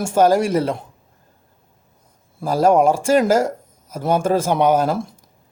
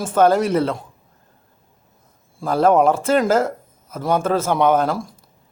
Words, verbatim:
സ്ഥലമില്ലല്ലോ. നല്ല വളർച്ചയുണ്ട്, അതുമാത്രമൊരു സമാധാനം.